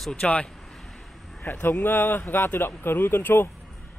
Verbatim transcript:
sổ trời, hệ thống uh, ga tự động cruise control,